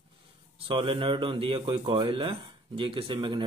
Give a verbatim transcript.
solenoid होंदी है कोई कॉइल है, जे किसी मैगनेटिक